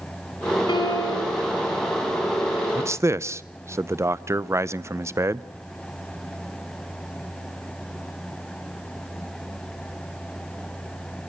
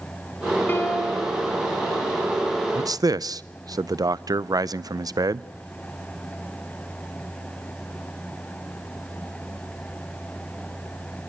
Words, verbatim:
"What's this?" said the doctor, rising from his bed.